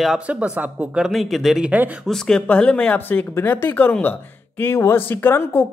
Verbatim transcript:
आपसे बस आपको करने की देरी है। उसके पहले मैं आपसे एक विनती करूंगा कि वह शिकरण को